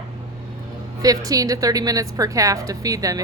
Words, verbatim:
fifteen to thirty minutes per calf to feed them.